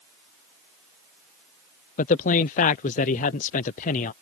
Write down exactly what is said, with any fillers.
But the plain fact was that he hadn't spent a penny